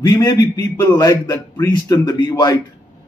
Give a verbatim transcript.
We may be people like that priest and the Levite